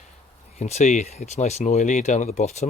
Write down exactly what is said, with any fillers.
You can see it's nice and oily down at the bottom.